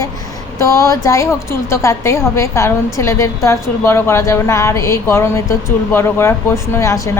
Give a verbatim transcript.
তো যাই হোক, চুল তো কাটতেই হবে, কারণ ছেলেদের তো আর চুল বড় করা যাবে না, আর এই গরমে তো চুল বড় করার প্রশ্নই আসে না।